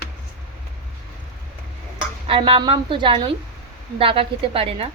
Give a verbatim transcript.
আর মাম্মাম তো জানোই দাগা খেতে পারে না।